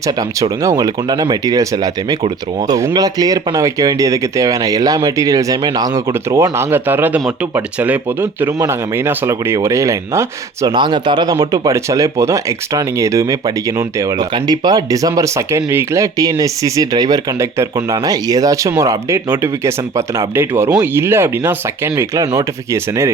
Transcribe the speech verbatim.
Screenshot அனுப்பிச்சு விடுங்க, உங்களுக்கு உண்டான மெட்டீரியல்ஸ் எல்லாத்தையுமே கொடுத்துருவோம். ஸோ உங்களை கிளியர் பண்ண வைக்க வேண்டியதுக்கு தேவையான எல்லா மெட்டீரியல்ஸையுமே நாங்கள் கொடுத்துருவோம். நாங்கள் தர்றது மட்டும் படித்தாலே போதும். திரும்ப நாங்கள் மெயினாக சொல்லக்கூடிய ஒரே லைன் தான், ஸோ நாங்கள் தரதை மட்டும் படித்தாலே போதும், எக்ஸ்ட்ரா நீங்கள் எதுவுமே படிக்கணும்னு தேவையில்லை. கண்டிப்பாக டிசம்பர் செகண்ட் வீக்கில் டிஎன்எஸ்சிசி டிரைவர் கண்டக்டருக்கு உண்டான ஏதாச்சும் ஒரு அப்டேட் நோட்டிஃபிகேஷன் பார்த்தின அப்டேட் வரும். இல்லை அப்படின்னா செகண்ட் வீக்கில் நோட்டிஃபிகேஷனே